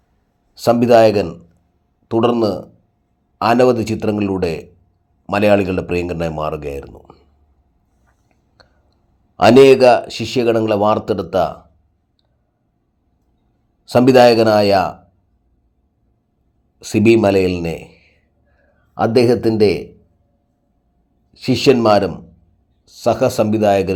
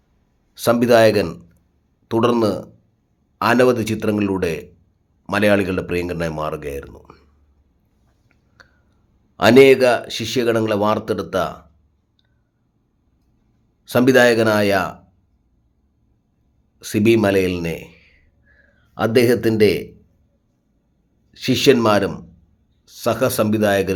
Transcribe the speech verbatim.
സംവിധായകൻ തുടർന്ന് അനവധി ചിത്രങ്ങളിലൂടെ മലയാളികളുടെ പ്രിയങ്കരനായി മാറുകയായിരുന്നു. അനേക ശിഷ്യഗണങ്ങളെ വാർത്തെടുത്ത സംവിധായകനായ സിബി മലയിലിനെ അദ്ദേഹത്തിൻ്റെ ശിഷ്യന്മാരും സഹസംവിധായകരും